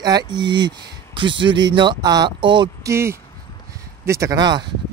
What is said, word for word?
愛、薬の青木でしたかな。